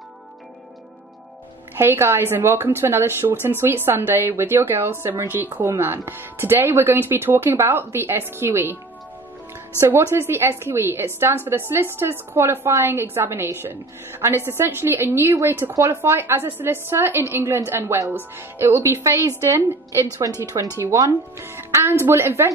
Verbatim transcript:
Hey guys, and welcome to another short and sweet Sunday with your girl Simranjeet Kaur Mann. Today we're going to be talking about the S Q E. So what is the S Q E? It stands for the Solicitor's Qualifying Examination, and it's essentially a new way to qualify as a solicitor in England and Wales. It will be phased in in twenty twenty-one and will eventually